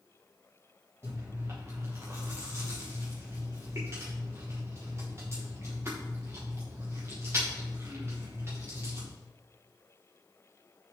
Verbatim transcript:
(no speech)